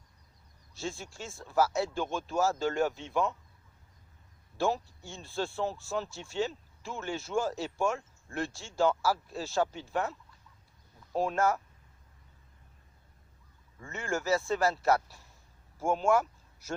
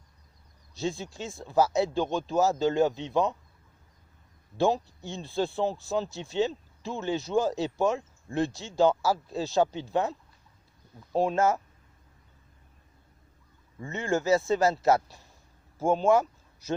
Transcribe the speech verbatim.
Jésus-Christ va être de retour de leur vivant. Donc, ils se sont sanctifiés tous les jours, et Paul le dit dans Actes chapitre vingt. On a lu le verset vingt-quatre. Pour moi, je